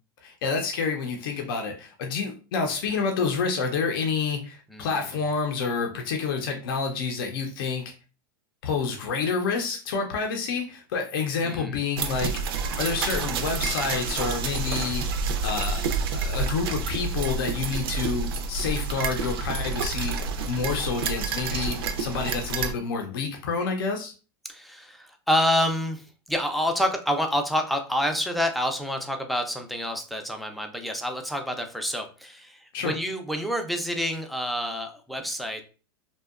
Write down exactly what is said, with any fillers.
Yeah, that's scary when you think about it. Uh, do you now speaking about those risks, are there any Mhm. platforms or particular technologies that you think pose greater risk to our privacy? But example Mm. being like, are there certain websites or maybe uh, a group of people that you need to safeguard your privacy more so against? Maybe somebody that's a little bit more leak prone, I guess. Um, yeah, I'll I'll talk. I want. I'll talk. I'll, I'll answer that. I also want to talk about something else that's on my mind. But yes, I'll, let's talk about that first. So, when Sure. you when you are visiting a website,